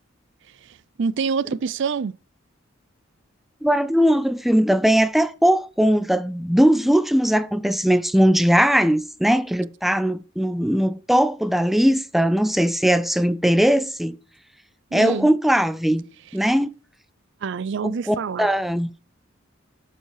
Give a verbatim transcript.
Não tem outra opção? Agora, tem um outro filme também, até por conta dos últimos acontecimentos mundiais, né, que ele está no, no, no topo da lista, não sei se é do seu interesse, é o Hum. Conclave, né? Ah, já ouvi Por falar. conta